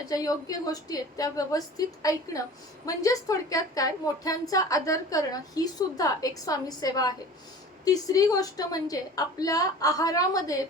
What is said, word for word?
ज्या योग्य गोष्टी आहेत त्या व्यवस्थित ऐकणं, म्हणजेच थोडक्यात काय, मोठ्यांचा आदर करणं ही सुद्धा एक स्वामी सेवा आहे. तिसरी गोष्ट म्हणजे आपल्या आहारामध्ये